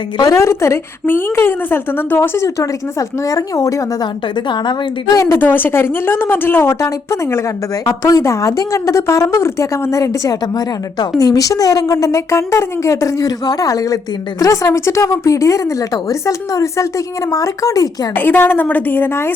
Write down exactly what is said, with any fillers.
ഓരോരുത്തർ മീൻ കഴിയുന്ന സ്ഥലത്തുനിന്നും ദോശ ചുറ്റുകൊണ്ടിരിക്കുന്ന സ്ഥലത്തുനിന്നും ഇറങ്ങി ഓടി വന്നതാണ് കേട്ടോ ഇത് കാണാൻ വേണ്ടിയിട്ട്. എന്റെ ദോശ കരിഞ്ഞല്ലോ എന്ന് പറഞ്ഞിട്ടുള്ള ഓട്ടാണ് ഇപ്പൊ നിങ്ങൾ കണ്ടത്. അപ്പൊ ഇത് ആദ്യം കണ്ടത് പറമ്പ് വൃത്തിയാക്കാൻ വന്ന രണ്ട് ചേട്ടന്മാരാണ് കേട്ടോ. നിമിഷ നേരം കൊണ്ട് തന്നെ കണ്ടറിഞ്ഞും കേട്ടറിഞ്ഞും ഒരുപാട് ആളുകൾ എത്തിയിട്ടുണ്ട്. ഇത്ര ശ്രമിച്ചിട്ടും അവൻ പിടിതരുന്നില്ല കേട്ടോ. ഒരു സ്ഥലത്ത് നിന്ന് ഒരു സ്ഥലത്തേക്ക് ഇങ്ങനെ മാറിക്കൊണ്ടിരിക്കുകയാണ്. ഇതാണ് നമ്മുടെ ധീരനായ